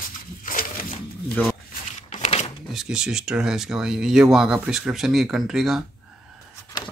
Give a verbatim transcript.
जो इसकी सिस्टर है इसका भाई, ये वहाँ का प्रिस्क्रिप्शन की कंट्री का,